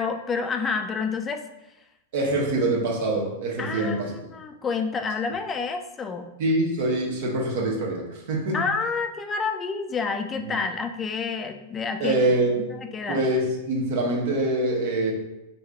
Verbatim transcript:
Pero, pero, ajá, pero entonces, He ejercido en el pasado, he ejercido en el pasado. ah, cuenta, háblame de eso. Sí, soy, soy profesor de historia. Ah, qué maravilla. ¿Y qué tal? ¿A qué, de, a qué, Eh, de qué edad? pues, sinceramente, eh,